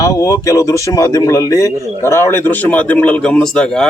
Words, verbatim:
ನಾವು ಕೆಲವು ದೃಶ್ಯ ಮಾಧ್ಯಮಗಳಲ್ಲಿ ಕರಾವಳಿ ದೃಶ್ಯ ಮಾಧ್ಯಮಗಳಲ್ಲಿ ಗಮನಿಸಿದಾಗ